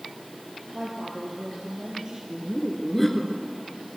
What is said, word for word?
My father was a Mensch.